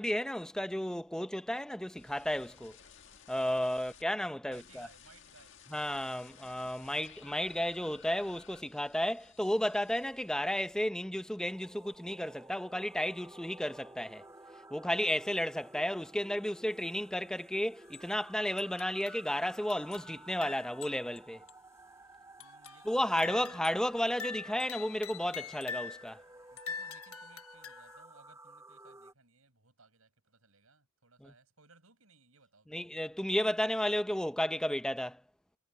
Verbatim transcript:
भी है ना, उसका जो कोच होता है ना, जो सिखाता है उसको, आ, क्या नाम होता है उसका। हाँ, माइट माइट गाय जो होता है वो उसको सिखाता है, तो वो बताता है ना कि गारा ऐसे निंजुत्सु गेंजुत्सु कुछ नहीं कर सकता, वो खाली टाई जुत्सु ही कर सकता है, वो खाली ऐसे लड़ सकता है। और उसके अंदर भी उससे ट्रेनिंग कर करके इतना अपना लेवल बना लिया कि गारा से वो ऑलमोस्ट जीतने वाला था वो लेवल पे। तो वो हार्डवर्क हार्डवर्क वाला जो दिखाया है ना, वो मेरे को बहुत अच्छा लगा उसका। नहीं, तुम ये बताने वाले हो कि वो होकागे का बेटा था?